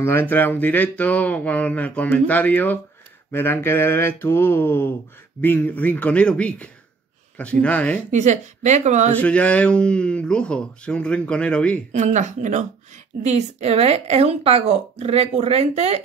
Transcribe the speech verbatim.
Cuando entres a un directo con el comentario, uh-huh. verán que eres tú rinconero Vic. Casi uh-huh. nada, ¿eh? Dice, ve como... Eso ya es un lujo, ser un rinconero Vic. No, no. Dice, ve, es un pago recurrente